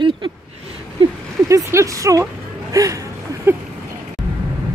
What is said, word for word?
Если что.